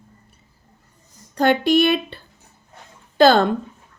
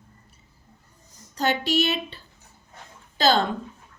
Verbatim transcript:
thirtieth term